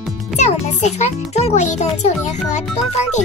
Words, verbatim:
在我们四川，中国移动就联合东方电